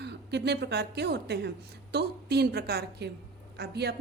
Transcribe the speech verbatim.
कितने प्रकार के होते हैं? तो तीन प्रकार के। अभी आप